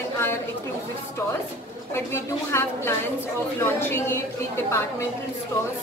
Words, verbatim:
our exclusive stores, but we do have plans of launching it in departmental stores